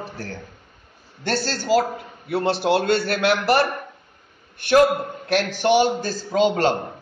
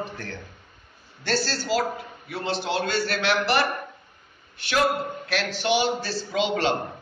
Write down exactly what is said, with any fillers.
there. This is what you must always remember. Should can solve this problem.